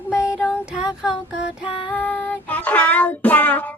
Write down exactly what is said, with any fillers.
ไม่ต้องทักเขาก็ทักถ้าเขาจะ